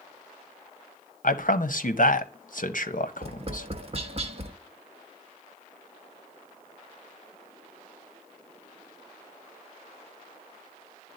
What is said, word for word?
I promise you that, said Sherlock Holmes.